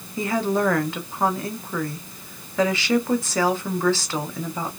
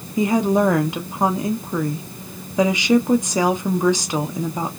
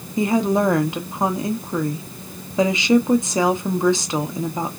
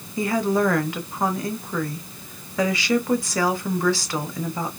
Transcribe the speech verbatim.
He had learned, upon inquiry, that a ship would sail from Bristol in about